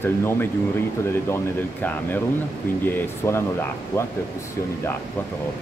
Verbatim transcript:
È il nome di un rito delle donne del Camerun, quindi è, suonano l'acqua, percussioni d'acqua proprio.